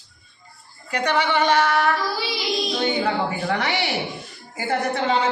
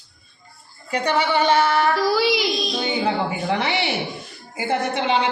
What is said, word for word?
केते भाग हला दुई दुई भाग हो गला नहीं एटा जते बेला